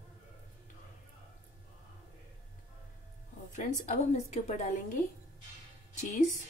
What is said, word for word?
और फ्रेंड्स अब हम इसके ऊपर डालेंगे चीज।